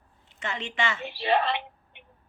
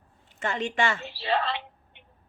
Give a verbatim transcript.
Kak Lita.